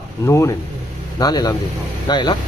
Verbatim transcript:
နိုးနေတယ်နားလည်လားမသိဘူးနားရလား